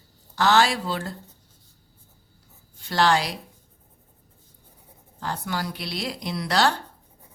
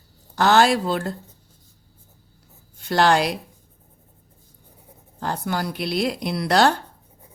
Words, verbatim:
I would fly आसमान के लिए in the